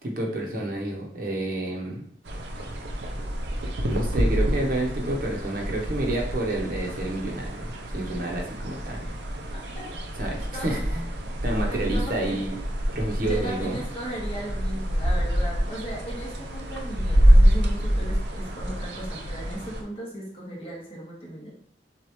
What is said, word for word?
tipo de persona, digo. Eh, no sé, creo que depende del tipo de persona. Creo que me iría por el de ser millonario, sin sonar así como tan, ¿sabes? Tan materialista y religioso. Yo también escogería lo mismo, la verdad. O sea, en este punto es mío, no sé mucho, pero es, es con otra cosa. Pero en este punto sí escogería el ser multimillonario.